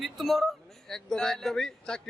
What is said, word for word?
তোমার একদম একদমই চাকরি